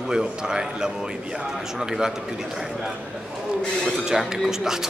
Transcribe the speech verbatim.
Due o tre lavori inviati, ne sono arrivati più di trenta. Questo ci è anche costato